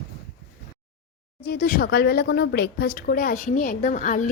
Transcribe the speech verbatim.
যেহেতু সকালবেলা কোনো ব্রেকফাস্ট করে আসিনি, একদম আর্লি